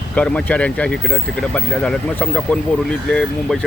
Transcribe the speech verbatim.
कर्मचाऱ्यांच्या इकडं तिकडं बदल्या झाल्यात. मग समजा कोण बोरिवलीतले मुंबई